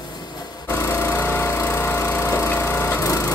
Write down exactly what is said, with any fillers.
(no speech)